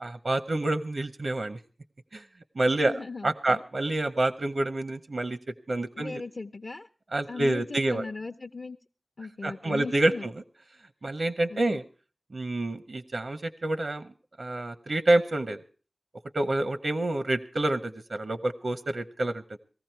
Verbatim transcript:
ఆ బాత్రూమ్ గూడా నిల్చునేవాడిని. మళ్ళీ ఆ క మళ్ళీ ఆ బాత్రూమ్ గోడ మీద నుంచి మళ్ళీ చెట్టునందుకొని వేరే చెట్టుకా? అది ఆ! లేదు వేరే దిగేవాడిని. చెట్టన్నారుగా చెట్టు మించి ఓకే. ఓకే. మళ్ళీ దిగడం. నిల్చున్నారు. మళ్ళేంటంటే హ్మ్. హ్మ్. ఈ జామ చెట్లు గూడా ఆహ్, మూడు టైప్స్ ఉండేది. ఒకటో ఒకటేమో రెడ్ కలర్ ఉంటది చూసారా? లోపల కోస్తే రెడ్ కలర్ ఉంటది.